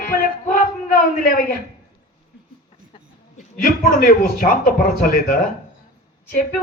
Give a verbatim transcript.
కోపంగా ఉంది లేవయ్యా. ఇప్పుడు నీవు శాంతపరచలేదా? చెప్పి